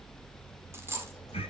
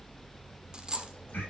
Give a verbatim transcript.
(no speech)